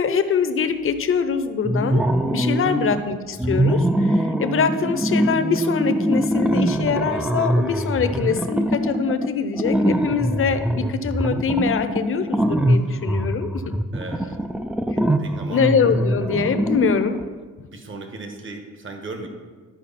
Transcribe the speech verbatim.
Hepimiz gelip geçiyoruz buradan. Bir şeyler bırakmak istiyoruz. E, bıraktığımız şeyler bir sonraki nesilde işe yararsa o bir sonraki nesil birkaç adım öte gidecek. Hepimiz de birkaç adım öteyi merak ediyoruzdur diye düşünüyorum. Evet. Peki ama Neler oluyor diye bilmiyorum. bir sonraki nesli sen görmedin.